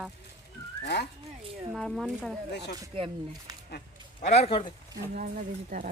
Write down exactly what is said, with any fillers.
হ্যাঁ আমার মন করে কেমনে আর আর কর দে আল্লাহ আল্লাহ দিছি তারা